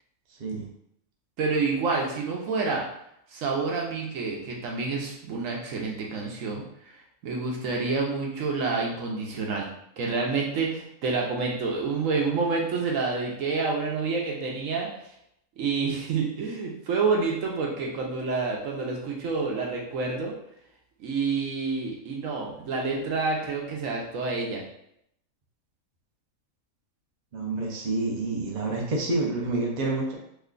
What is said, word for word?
Sí. Pero igual, si no fuera Sabor a mí, que, que también es una excelente canción, me gustaría mucho La Incondicional, que realmente te la comento. Un- en un momento se la dediqué a una novia que tenía y fue bonito porque cuando la, cuando la escucho la recuerdo y, y no, la letra creo que se adaptó a ella. No, hombre, sí. Y, y la verdad es que sí, Luis Miguel tiene mucho.